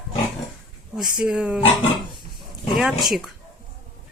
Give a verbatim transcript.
Ось рябчик